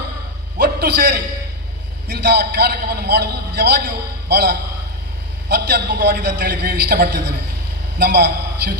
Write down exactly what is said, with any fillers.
ಒಟ್ಟು ಸೇರಿ ಇಂತಹ ಕಾರ್ಯಕ್ರಮವನ್ನು ಮಾಡುವುದು ನಿಜವಾಗಿಯೂ ಭಾಳ ಅತ್ಯದ್ಭುತವಾಗಿದೆ ಅಂತ ಹೇಳಿ ಇಷ್ಟಪಡ್ತಿದ್ದೇನೆ. ನಮ್ಮ ಶ್ರೀಯುತ